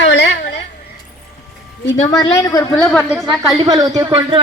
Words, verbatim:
இந்த மாதிரிலாம் எனக்கு ஒரு புள்ள பிறந்துச்சுன்னா கள்ளிப்பால் ஊற்றி கொண்டு